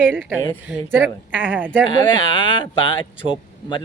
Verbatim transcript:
felt જરા જરા આ છોપ મતલબ